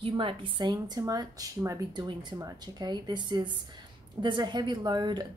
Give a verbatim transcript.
you might be saying too much, you might be doing too much, okay? This is, there's a heavy load